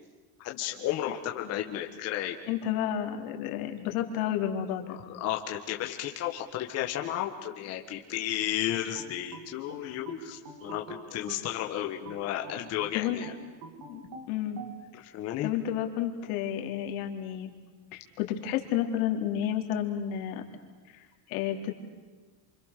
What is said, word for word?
ما حدش عمره ما احتفل بعيد ميلادي غيرها هي. أنت بقى اتبسطت أوي بالموضوع ده. آه، كانت جايبة لي كيكة وحاطة لي فيها شمعة وبتقول لي happy birthday to you، وأنا كنت مستغرب أوي اللي هو قلبي طب وجعني وأن يعني. إمم. طب فاهماني؟ أنت بقى كنت آآ يعني كنت بتحس مثلًا إن هي مثلًا آآ بتت